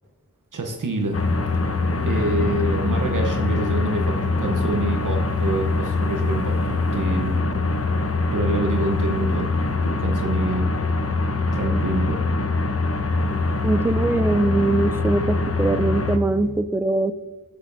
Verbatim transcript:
c'è stile. E Marrakesh invece secondo me fa più canzoni pop, possono piacere un po' a tutti a livello di contenuto, più canzoni tranquille. Anche lui non sono particolarmente amante, però